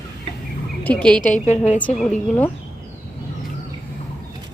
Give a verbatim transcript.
ঠিক এই টাইপের হয়েছে বড়িগুলো।